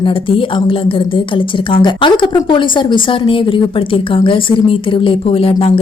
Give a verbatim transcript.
நடத்தி அவங்கள அங்கிருந்து கழிச்சிருக்காங்க. அதுக்கப்புறம் போலீசார் விசாரணையை விரிவுபடுத்தி இருக்காங்க. சிறுமி தெருவில் எப்போ விளையாடினாங்க,